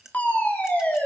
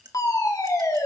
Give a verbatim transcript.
(no speech)